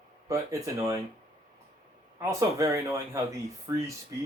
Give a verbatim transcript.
but it's annoying. Also very annoying how the free speech